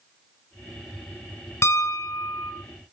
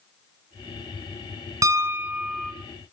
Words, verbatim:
(no speech)